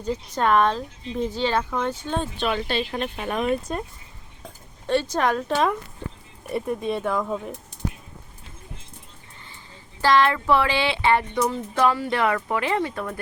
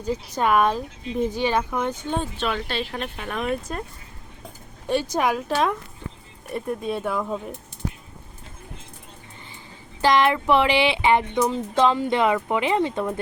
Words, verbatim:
যে চাল ভিজিয়ে রাখা হয়েছিল, জলটা এখানে ফেলা হয়েছে, এই চালটা এতে দিয়ে দেওয়া হবে। তারপরে একদম দম দেওয়ার পরে আমি তোমাদের